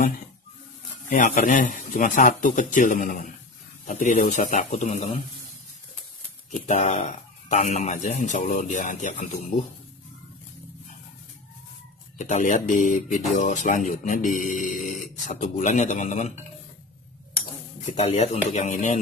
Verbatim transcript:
Ini akarnya cuma satu kecil teman-teman, tapi tidak usah takut teman-teman, kita tanam aja, insya Allah dia nanti akan tumbuh. Kita lihat di video selanjutnya di satu bulan ya teman-teman. Kita lihat untuk yang ini